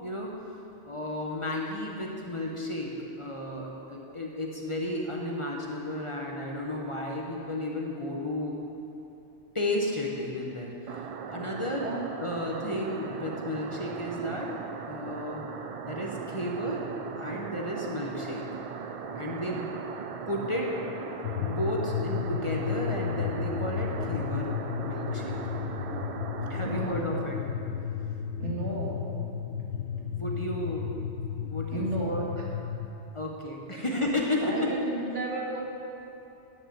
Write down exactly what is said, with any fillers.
you know, uh, Maggie with milkshake. Uh, it, it's very unimaginable, and I don't know why people even go to taste it even then. Another uh, thing with milkshake is that uh, there is khevar and there is milkshake, and they put it both in together and then they call it khevar milkshake. Have you heard of it? No, Would you would you no. Okay. I never